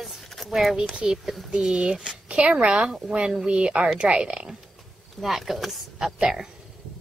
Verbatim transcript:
is where we keep the camera when we are driving. That goes up there.